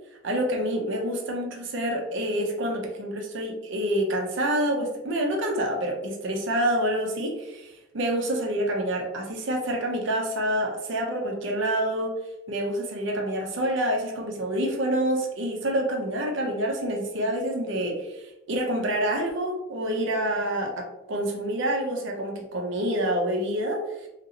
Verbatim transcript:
Algo que a mí me gusta mucho hacer eh, es cuando, por ejemplo, estoy eh, cansada o, est- bueno, no cansada, pero estresada o algo así, me gusta salir a caminar, así sea cerca a mi casa, sea por cualquier lado, me gusta salir a caminar sola, a veces con mis audífonos y solo caminar, caminar sin necesidad a veces de ir a comprar algo o ir a, a consumir algo, sea como que comida o bebida.